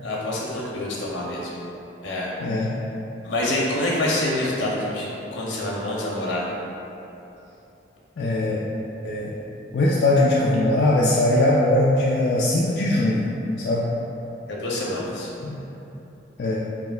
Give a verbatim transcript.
A aposta tranquila de tomar mesmo. É. É. Mas aí, quando é que vai ser o resultado de quando você vai, quando você vai namorar? É, é, o resultado de onde que eu vou morar vai sair agora, dia cinco de junho, sabe? É duas semanas. É.